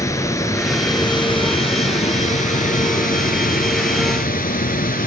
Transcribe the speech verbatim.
(no speech)